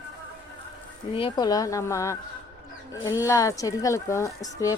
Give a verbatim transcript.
இதே போல் நம்ம எல்லா செடிகளுக்கும் ஸ்ப்ரே